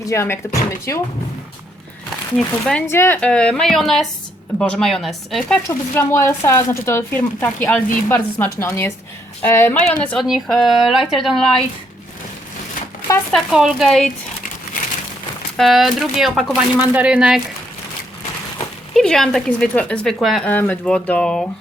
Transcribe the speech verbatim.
Widziałam, jak to przemycił. Niech to będzie. Yy, majonez, boże majonez, yy, ketchup z Glamuelsa, znaczy to firm taki Aldi, bardzo smaczny on jest. Yy, majonez od nich yy, Lighter Than Light. Pasta Colgate. Yy, drugie opakowanie mandarynek. I wzięłam takie zwykłe, zwykłe mydło do